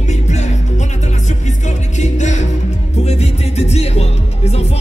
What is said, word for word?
mille pleurs, on attend la surprise comme les Kinder. Pour éviter de dire, les enfants